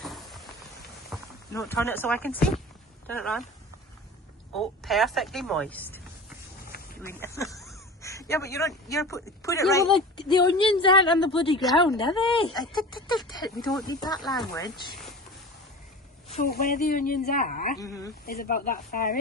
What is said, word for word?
No, turn it so I can see. Turn it around. Oh, perfectly moist. Yeah, but you don't. You're put put it yeah, right. Well, the, the onions aren't on the bloody ground, are they? We don't need that language. So where the onions are mm-hmm. is about that far in.